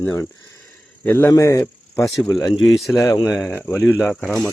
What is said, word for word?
எல்லாமே பாசிபிள். அஞ்சு வயசுல அவங்க வலியுல்லா கராமத்